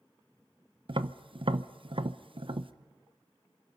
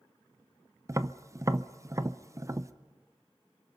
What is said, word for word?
(no speech)